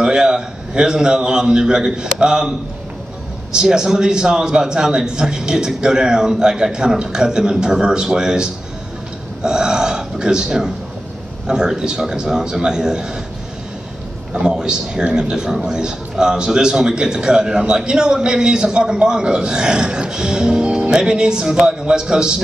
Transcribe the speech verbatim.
Oh yeah, here's another one on the new record. Um, so yeah, some of these songs, by the time they freaking get to go down, like I kind of cut them in perverse ways. Uh, because, you know, I've heard these fucking songs in my head. I'm always hearing them different ways. Um, so this one we get to cut it. I'm like, you know what, maybe it needs some fucking bongos. Maybe it needs some fucking West Coast